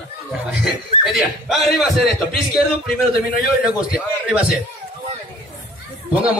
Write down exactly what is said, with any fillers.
Mentira. Arriba a hacer esto. Pie izquierdo, primero termino yo y luego usted. Arriba a hacer. Pongamos.